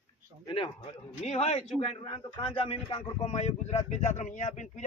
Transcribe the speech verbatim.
हैन नि हाय चुकाइन रान त कांजा मिमी कांखर कमायो गुजरात बेजात्र यहाँ बिन